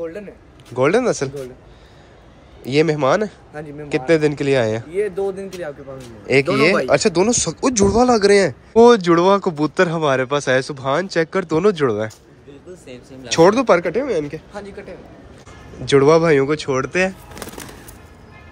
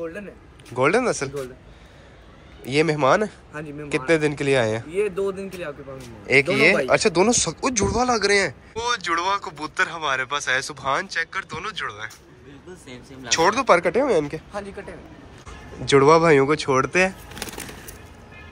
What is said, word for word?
Golden है। Golden नस्ल? Golden. ये मेहमान है? हाँ जी मेहमान। कितने दिन के लिए आए हैं? ये दो दिन के लिए आपके पास। एक ये, अच्छा दोनों सब कुछ जुड़वा लग रहे हैं। वो जुड़वा कबूतर हमारे पास आए, सुभान चेक कर, दोनों जुड़वा है। बिल्कुल सेम सेम। छोड़ दो, पर कटे हुए इनके? हाँ जी कटे हुए। जुड़वा भाइयों को छोड़ते हैं।